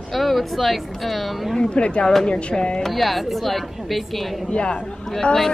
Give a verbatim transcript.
Oh, it's like, um... you put it down on your tray. Yeah, it's like baking. Yeah. You like, oh.